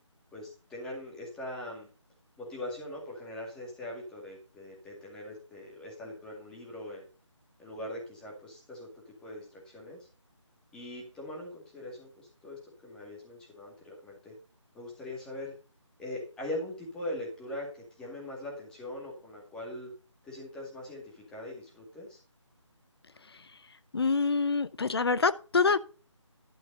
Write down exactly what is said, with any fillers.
pues, tengan esta motivación, ¿no? Por generarse este hábito de de de tener, este, esta lectura en un libro, en en lugar de quizá, pues, este es otro tipo de distracciones. Y tomando en consideración, pues, todo esto que me habías mencionado anteriormente, me gustaría saber, eh, ¿hay algún tipo de lectura que te llame más la atención o con la cual te sientas más identificada y disfrutes? Mm, pues, la verdad, toda